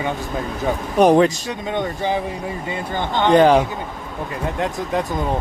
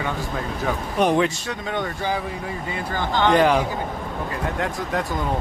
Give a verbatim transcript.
I'm just making a joke. Oh, which? You're in the middle of the driveway, you know, you dance around. Ah, yeah. Okay, that, that's a, that's a little.